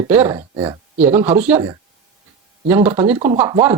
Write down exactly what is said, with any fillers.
D P R, ya, ya kan harusnya ya. Yang bertanya itu kan warga.